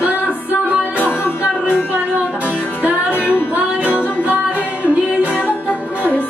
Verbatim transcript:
Самолетом вторым полетом, вторым полетом, поверь мне, небо такое